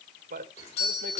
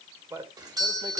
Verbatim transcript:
But let us make a